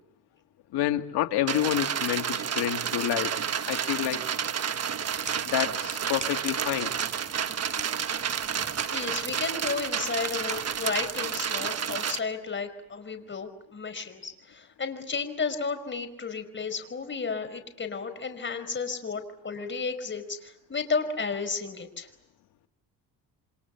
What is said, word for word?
When not everyone is meant to sprint through life, I feel like that's perfectly fine. Yes, we can go inside and write things now, outside like uh, we broke machines. And the change does not need to replace who we are, it cannot enhance us what already exists without erasing it.